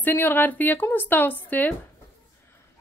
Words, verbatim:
Señor García, ¿cómo está usted?